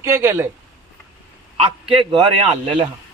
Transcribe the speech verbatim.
के गेले, आख्खे घर हे हाडलेलें आहा.